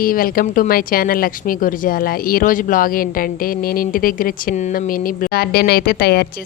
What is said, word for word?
Welcome to my channel Lakshmi Gurazala. ఈరోజు blog ఏంటంటే నేను ఇంటి దగ్గర చిన్న మినీ గార్డెన్ అయితే తయారు చేసి